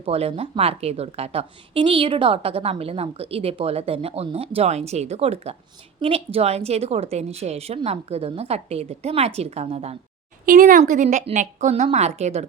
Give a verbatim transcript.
പോലെ ഒന്ന് മാർക്ക് ചെയ്ത് കൊടുക്കുക കേട്ടോ. ഇനി ഈ ഒരു ഡോട്ടൊക്കെ തമ്മിൽ നമുക്ക് ഇതേപോലെ തന്നെ ഒന്ന് ജോയിൻ ചെയ്ത് കൊടുക്കുക. ഇങ്ങനെ ജോയിൻ ചെയ്ത് കൊടുത്തതിന് ശേഷം നമുക്ക് ഇതൊന്ന് കട്ട് ചെയ്തിട്ട് മാറ്റിയെടുക്കാവുന്നതാണ്. ഇനി നമുക്കിതിൻ്റെ നെക്കൊന്ന് മാർക്ക് ചെയ്ത് കൊടുക്കാം.